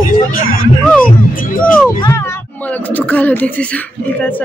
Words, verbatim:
मलाई कस्तो कालो देख्दैछ यता छ